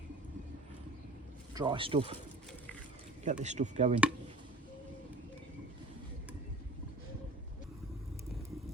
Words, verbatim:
dry stuff, get this stuff going.